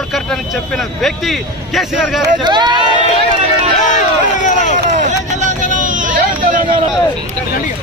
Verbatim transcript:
కట్టని చెప్పిన వ్యక్తి కేసీఆర్ గారు.